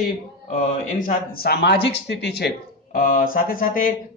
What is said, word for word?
એની સામાજિક સ્થિતિ છે, સાથે સાથે